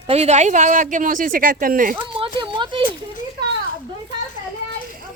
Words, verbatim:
तभी तो आई भाग भाग के मौसी शिकायत करने। मोती मोती